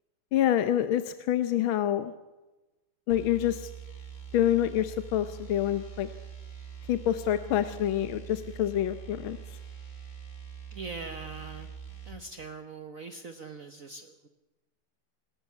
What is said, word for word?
Yeah, it, it's crazy how like you're just doing what you're supposed to do, and like people start questioning you just because of your appearance. Yeah, that's terrible. Racism is just